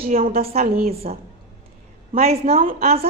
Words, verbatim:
região da Salisa, mas não as